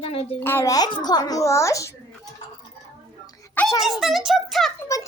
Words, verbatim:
Evet, kokmuş. Ay, cüzdanı çok tatlı.